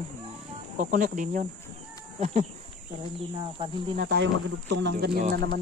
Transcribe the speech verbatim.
Kukunik din yun. Pero hindi na, hindi na tayo magdugtong ng ganyan na naman.